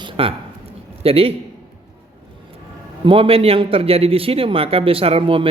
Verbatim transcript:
Nah, jadi momen yang terjadi di sini maka besaran momen